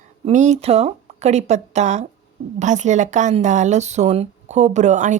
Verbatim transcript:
मी इथं कढीपत्ता, भाजलेला कांदा, लसूण, खोबरं आणि